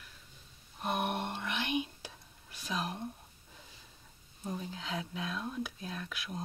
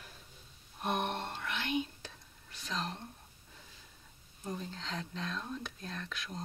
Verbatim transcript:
Alright, so moving ahead now into the actual